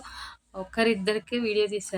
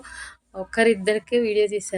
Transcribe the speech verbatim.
ఒక్కరిద్దరికే video తీశాను.